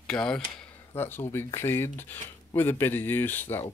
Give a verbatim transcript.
go. That's all been cleaned. With a bit of use, that'll